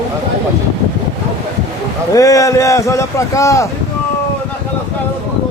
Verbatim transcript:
Ei, Elias, olha pra cá.